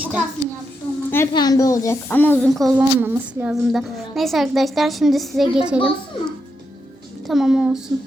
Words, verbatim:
İşte. Ne pembe olacak ama uzun kollu olmaması lazım da. Evet. Neyse arkadaşlar şimdi size geçelim. Tamam olsun.